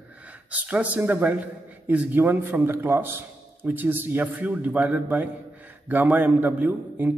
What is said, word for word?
Stress in the weld is given from the class, which is Fu divided by gamma mw into